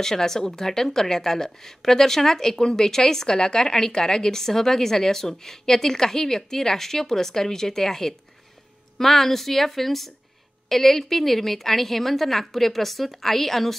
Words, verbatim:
प्रदर्शनाचं उद्घाटन करण्यात आलं। प्रदर्शनात एकूण बेचाळीस कलाकार आणि कारागीर सहभागी झाले असून यातील काही व्यक्ती राष्ट्रीय पुरस्कार विजेते आहेत। मा Anusuya films L L P निर्मित आणि हेमंत नागपुरे प्रस्तुत आई अनुसूया